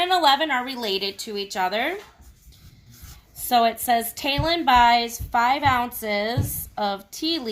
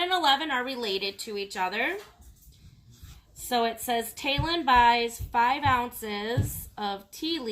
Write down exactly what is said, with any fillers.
and eleven are related to each other. So it says Talon buys five ounces of tea leaves